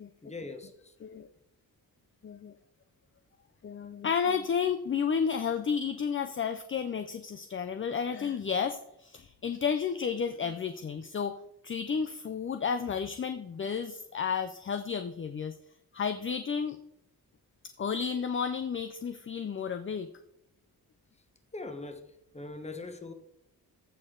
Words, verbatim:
Yeah, yes. And I think viewing healthy eating as self care makes it sustainable. And I think, yes, intention changes everything. So, treating food as nourishment builds as healthier behaviors. Hydrating early in the morning makes me feel more awake. Yeah, nat- uh, natural sugar.